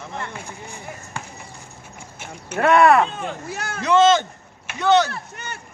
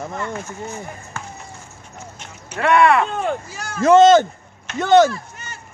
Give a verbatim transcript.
Ano, sige. Tara! Yun! Yun!